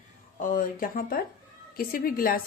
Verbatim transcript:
और यहाँ पर किसी भी गिलास